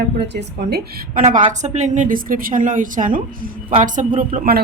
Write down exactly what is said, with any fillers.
కూడా చేసుకోండి. మన వాట్సాప్ లింక్ని డిస్క్రిప్షన్లో ఇచ్చాను. వాట్సాప్ గ్రూప్లో మన